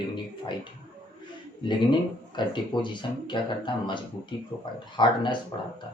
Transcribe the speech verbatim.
Lignified है। Lignin का deposition क्या करता है, मजबूती प्रोवाइड, हार्डनेस बढ़ाता है।